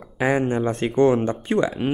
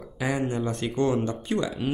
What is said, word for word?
n alla seconda più n